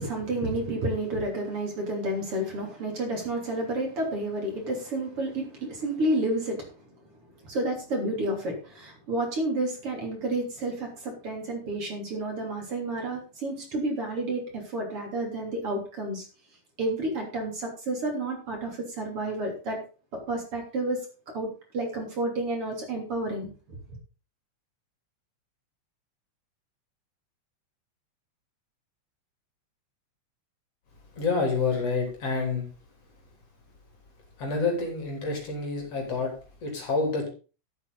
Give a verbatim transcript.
Something many people need to recognize within themselves. No, nature does not celebrate the bravery. It is simple. It simply lives it. So that's the beauty of it. Watching this can encourage self-acceptance and patience. You know, the Masai Mara seems to be validate effort rather than the outcomes. Every attempt, success or not, part of its survival. That p- perspective is out, like comforting and also empowering. Yeah, you are right. And another thing interesting is I thought it's how the